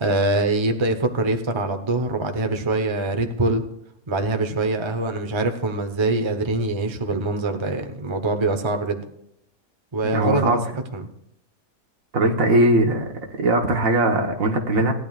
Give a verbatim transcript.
آه يبدأ يفكر يفطر على الظهر، وبعدها بشوية ريد بول، وبعدها بشوية قهوة. أنا مش عارف هما ازاي قادرين يعيشوا بالمنظر ده، يعني الموضوع بيبقى صعب جدا هو وغلط على صعب. صحتهم. طب انت ايه ايه اكتر حاجة وانت بتعملها